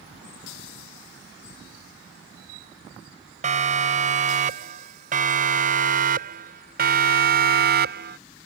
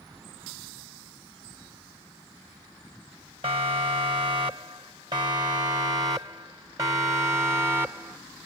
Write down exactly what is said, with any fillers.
(no speech)